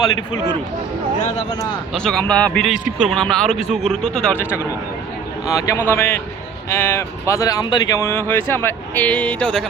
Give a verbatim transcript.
Quality full গরু দেওয়া যাবে না। দর্শক আমরা ভিডিও স্কিপ করবো না, আমরা আরও কিছু গরু তথ্য দেওয়ার চেষ্টা করবো। কেমন দামে বাজারে আমদানি কেমন হয়েছে আমরা এইটাও দেখেন।